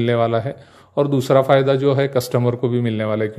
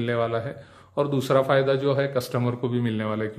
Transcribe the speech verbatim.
मिलने वाला है और दूसरा फ़ायदा जो है कस्टमर को भी मिलने वाला है।